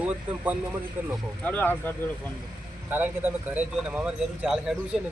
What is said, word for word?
હું તમે phone memory કરી નાખો. હાડો આ કાઢો ફોન. કારણ કે તમે ઘરે જો ને અમારે જરૂર ચાલ હેડું છે ને